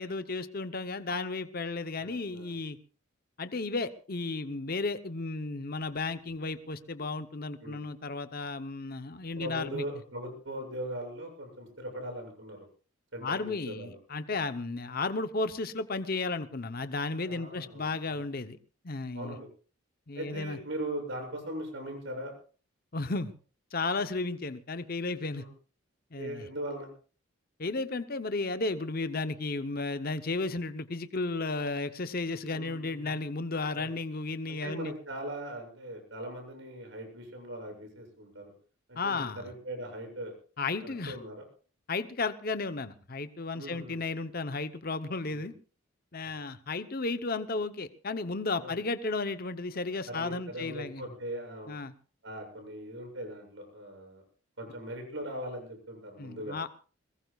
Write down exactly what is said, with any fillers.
ఏదో చేస్తూ ఉంటాం గానీ, దాని వైపు వెళ్ళలేదు గానీ, ఈ అంటే ఇవే ఈ వేరే హ్మ్, మన బ్యాంకింగ్ వైపొస్తే హ్మ్. బావుంటుందనుకున్నాను. తర్వాత హ్మ్, సో, ఇండియన్ ముందు ఆర్మీ ప్రభుత్వ ఉద్యోగాల్లో కొంచెం స్థిరపడాలనుకున్నారు. సెంట్రల్ ఆర్మీ పోలీస్ అలాగా. అంటే ఆహ్, హ్మ్, ఆర్మ్డ్ ఫోర్సెస్‌లో పని చేయాలనుకున్నాను. ఆహ్, దాని మీద ఇంట్రెస్ట్ ఆహాహా! బాగా ఉండేది. ఆహ్, ఈ అవును. అయితే ఏదైనా మీరు దానికోసం శ్రమించారా? చాలా శ్రమించాను. కానీ ఫెయిల్ అయిపోయాను. హ్మ్. ఏ ఏ ఎందువలన? ఫెయిల్ అయిపోయానంటే మరి అదే ఇప్పుడు మీరు దానికి మ దానికి చేయవలసినటువంటి ఫిజికల్ ఎక్సర్‌సైజెస్ గానివ్వండి, హుహుహు. దానికి ముందు ఆ అవును. రన్నింగు, గిన్నింగ్ అంటే అవన్నీ మనకు చాలా అంటే చాలా మందిని హైట్ విషయంలో అలాగ తీసేస్తూ ఉంటారు. అంటే మీకు ఆ! సరిపోయిన హైట్ హైట్ కరెక్టే ఉన్నారా? హైట్ కరెక్ట్‌గానే ఉన్నాను. హైట్ హుహుహు. నూట డెబ్బై తొమ్మిది ఉంటాను. హైట్ ప్రాబ్లమ్ లేదు. హ్మ్. ఆహ్, హైటు, వెయిటు అంతా ఓకే. కానీ ముందు ఆ ఆ! పరిగెట్టడం అనేటువంటిది సరిగ్గా సాధన పరిగెత్తడం చేయలేక లేకపోతే ఆహ్, ఆ! ఆహ్, కొన్ని ఇది ఉంటాయి దాంట్లో ఆహ్, కొంచెం మెరిట్‌లో రావాలని చెప్తుంటారు హ్మ్. ముందుగా. ఆ